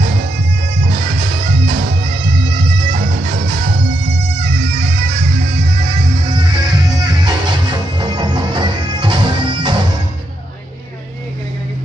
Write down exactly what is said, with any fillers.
(no speech)